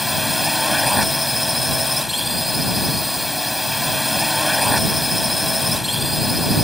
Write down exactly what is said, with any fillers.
(no speech)